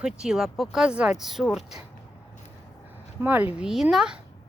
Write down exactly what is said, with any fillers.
Хотіла показати сорт Мальвіна.